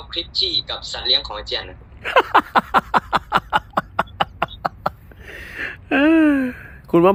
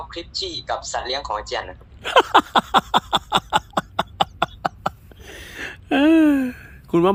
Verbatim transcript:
คลิปที่กับสัตว์เลี้ยงของอาจารย์นะคุณว่า